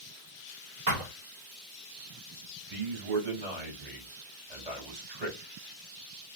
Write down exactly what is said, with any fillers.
These were denied me, and I was tricked.